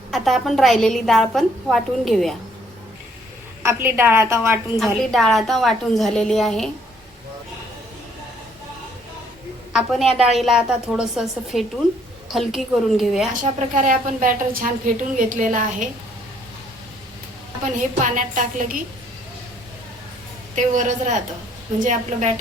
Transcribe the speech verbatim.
आता आपण राहिलेली डाळ पण वाटून घेऊया. आपली डाळ आता वाटून झाली डाळ आता वाटून झालेली आहे. आपण या डाळीला आता थोडंसं असं फेटून हलकी करून घेऊया. अशा प्रकारे आपण बॅटर छान फेटून घेतलेला आहे. आपण हे पाण्यात टाकलं की ते वरच राहतं, म्हणजे आपलं बॅटर